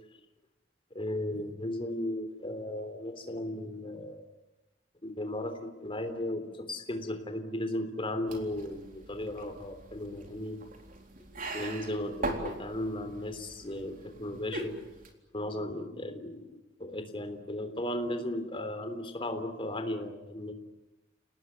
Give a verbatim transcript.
نزل مثلا المهارات الاجتماعية دي والسوفت سكيلز والحاجات دي لازم يكون عنده بطريقة حلوة يعني، لأن زي ما قلت لك هيتعامل مع الناس بشكل مباشر في معظم الأوقات يعني كده، وطبعا لازم يبقى عنده سرعة ودقة عالية لأن